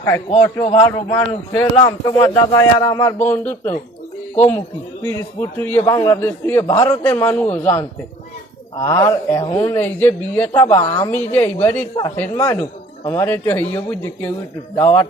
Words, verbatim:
কত ভালো মানুষ এলাম তোমার দাদা আর আমার বন্ধু তো কমুকি পিরিজপুর তুইয়ে বাংলাদেশ তুইয়ে ভারতের মানুষও জানতে। আর এখন এই যে বিয়েটা বা আমি যে এই বাড়ির পাশের মানুষ আমার একটু হইয়ে বুঝছে কেউ একটু দাওয়াত